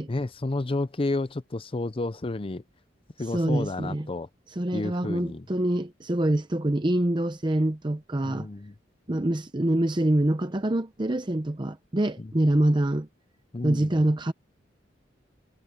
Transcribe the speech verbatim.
ね、その情景をちょっと想像するに、すごそうそうだなですね。とそれいうは本ふうに。当にすごいです。特にインド船とうか、ん。まあ、ムス、ね、ムスリムの方が乗ってる船とかで、ね、うん。ラマダンの時うん。間の